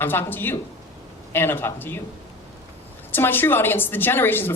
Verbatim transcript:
I'm talking to you, and I'm talking to you. To my true audience, the generations before